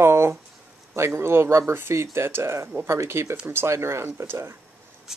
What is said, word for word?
Oh, like little rubber feet that uh, will probably keep it from sliding around, but uh,